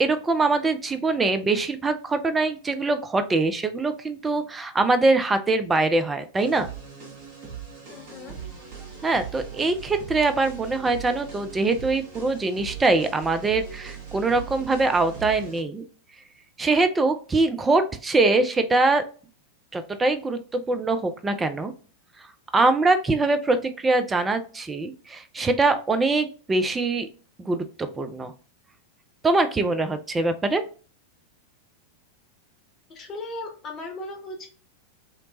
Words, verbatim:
এরকম আমাদের জীবনে বেশিরভাগ ঘটনাই যেগুলো ঘটে সেগুলো কিন্তু আমাদের হাতের বাইরে হয়, তাই না? হ্যাঁ, তো এই ক্ষেত্রে আবার মনে হয় জানো তো, যেহেতু এই পুরো জিনিসটাই আমাদের কোনো রকম ভাবে আওতায় নেই, সেহেতু কি ঘটছে সেটা যতটাই গুরুত্বপূর্ণ হোক না কেন, আমরা কিভাবে প্রতিক্রিয়া জানাচ্ছি সেটা অনেক বেশি গুরুত্বপূর্ণ। তোমার কি মনে হচ্ছে এ ব্যাপারে? আসলে আমার মনে হচ্ছে